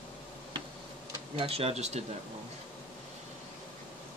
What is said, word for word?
Actually, I just did that wrong.